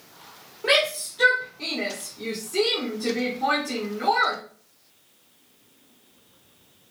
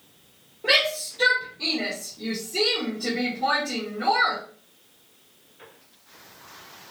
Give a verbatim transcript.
Mister Penis, you seem to be pointing north.